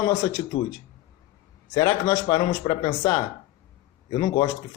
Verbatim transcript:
a nossa atitude? Será que nós paramos para pensar? Eu não gosto que